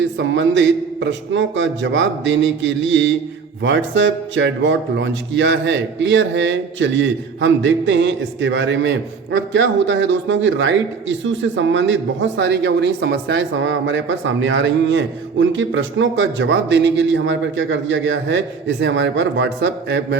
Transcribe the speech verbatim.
से संबंधित प्रश्नों का जवाब देने के लिए व्हाट्सएप चैटबॉट लॉन्च किया है। क्लियर है? चलिए हम देखते हैं इसके बारे में। अब क्या होता है दोस्तों कि राइट इशू से संबंधित बहुत सारी क्या हो रही समस्याएं हमारे पास सामने आ रही हैं। उनके प्रश्नों का जवाब देने के लिए हमारे पर क्या कर दिया गया है, इसे हमारे पर व्हाट्सएप ऐप